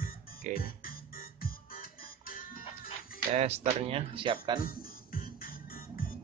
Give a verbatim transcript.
Oke, ini testernya siapkan.